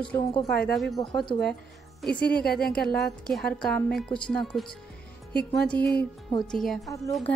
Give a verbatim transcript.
कुछ लोगों को फ़ायदा भी बहुत हुआ है। इसीलिए कहते हैं कि अल्लाह के हर काम में कुछ ना कुछ हिकमत ही होती है। अब लोग